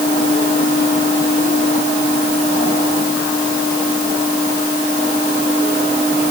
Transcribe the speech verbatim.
(no speech)